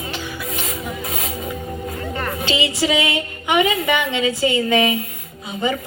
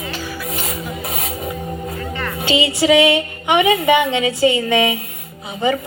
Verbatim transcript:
ടീച്ചറെ, അവരെന്താ അങ്ങനെ ചെയ്യുന്നേ? അവർ